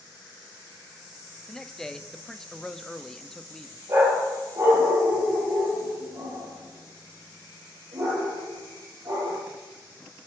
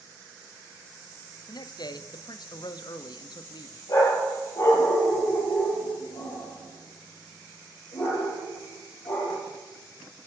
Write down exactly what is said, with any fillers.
The next day, the prince arose early and took leave.